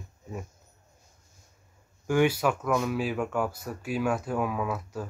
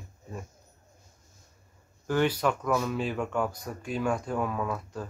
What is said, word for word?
Böyük Sakuranın meyvə qabısı qiyməti on manatdır.